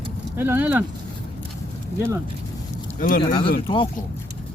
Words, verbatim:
Elan, elan. Elan. Elan, elan. Toko.